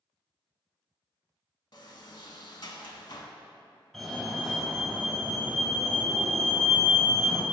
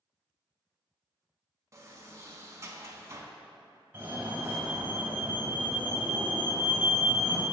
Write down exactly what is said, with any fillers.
(no speech)